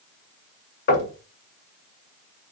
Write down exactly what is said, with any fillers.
(no speech)